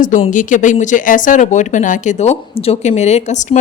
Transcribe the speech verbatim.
दूंगी कि भाई मुझे ऐसा रोबोट बना के दो जो कि मेरे कस्टमर